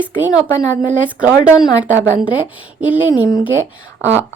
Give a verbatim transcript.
screen open ಆದಮೇಲೆ scroll down ಮಾಡ್ತಾ ಬಂದರೆ ಇಲ್ಲಿ ನಿಮಗೆ